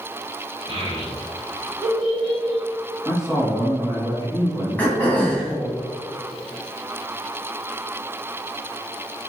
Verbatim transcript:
Ma sono relativamente